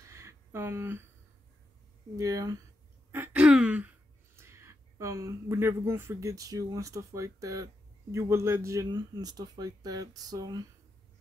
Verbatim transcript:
Um, yeah. um, we're never gonna forget you and stuff like that. You were legend and stuff like that. So